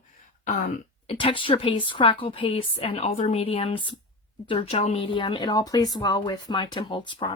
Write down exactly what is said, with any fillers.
um, texture paste, crackle paste, and all their mediums, their gel medium. It all plays well with my Tim Holtz product.